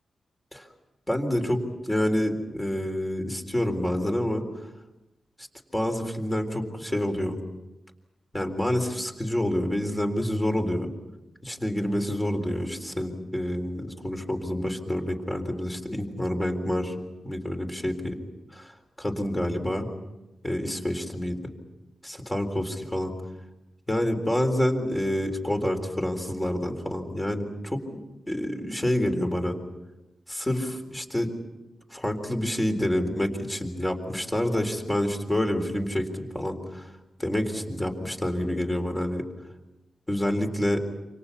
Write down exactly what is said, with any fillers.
Ben de çok yani e, istiyorum bazen ama işte bazı filmler çok şey oluyor. Yani maalesef sıkıcı oluyor ve izlenmesi zor oluyor. İçine girmesi zor oluyor. İşte sen e, konuşmamızın başında örnek verdiğimiz işte Ingmar Bergman mıydı öyle bir şey, bir kadın galiba, e, İsveçli miydi? İşte Tarkovski falan. Yani bazen e, Godard Fransızlardan falan. Yani çok e, şey geliyor bana. Sırf işte farklı bir şeyi denemek için yapmışlar da işte ben işte böyle bir film çektim falan demek için yapmışlar gibi geliyor bana. Hani özellikle